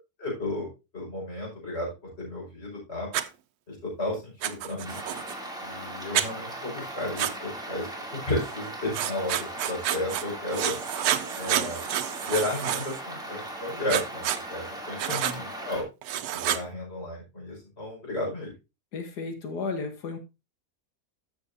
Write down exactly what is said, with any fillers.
pelo pelo momento, obrigado por ter me ouvido, tá. Fez total sentido para mim, e eu realmente vou buscar isso, é isso que eu preciso terminar logo esse processo, eu quero, eh, gerar renda com esse projeto, né, essa foi a intenção principal, gerar renda online com isso, então obrigado mesmo. Perfeito. Olha, foi um